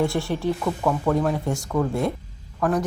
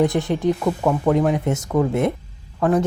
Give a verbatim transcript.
রয়েছে সেটি খুব কম পরিমাণে ফেস করবে। অন্যদিকে